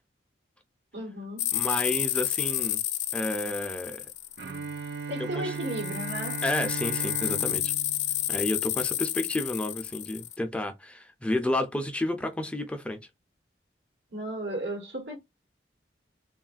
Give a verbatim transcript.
Uhum. Mas, assim, é... Tem que eu ter um cons... equilíbrio, né? É, sim, sim, exatamente. Aí eu tô com essa perspectiva nova, assim, de tentar ver do lado positivo pra conseguir ir pra frente. Não, eu, eu super